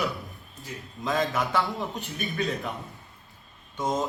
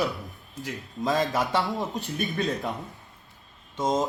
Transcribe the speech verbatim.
जी, मैं गाता हूँ और कुछ लिख भी लेता हूँ। तो